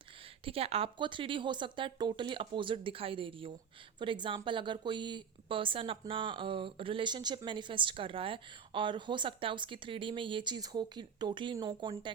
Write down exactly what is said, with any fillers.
ठीक है, आपको थ्री डी हो सकता है टोटली अपोजिट दिखाई दे रही हो। फॉर एग्जांपल अगर कोई पर्सन अपना रिलेशनशिप मैनिफेस्ट कर रहा है और हो सकता है उसकी थ्री डी में ये चीज़ हो कि टोटली नो कॉन्टैक्ट